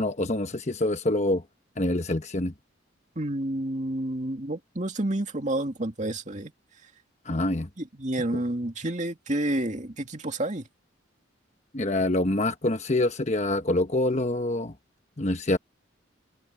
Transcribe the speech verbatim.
No, o sea, no sé si eso es solo a nivel de selecciones. Mm, no, no estoy muy informado en cuanto a eso, ¿eh? Ah, ya. Y, y en Chile, ¿qué, qué equipos hay? Mira, lo más conocido sería Colo-Colo, Universidad.